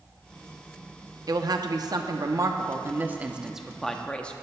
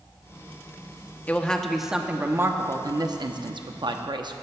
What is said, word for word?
It will have to be something remarkable in this instance, replied Grace.